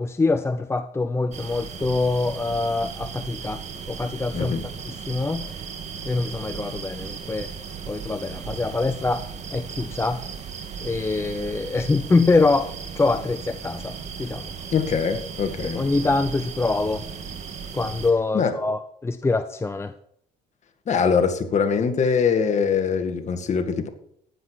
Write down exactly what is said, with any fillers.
Così ho sempre fatto molto molto uh, a fatica, ho faticato sempre mm-hmm. tantissimo e non mi sono mai trovato bene. Comunque ho detto vabbè, la fase della palestra è chiusa, e... però ho attrezzi a casa, diciamo. Ok, ok. Ogni tanto ci provo quando ho l'ispirazione. Beh, allora sicuramente il consiglio che ti